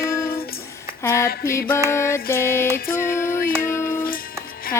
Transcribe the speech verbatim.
Happy birthday to you.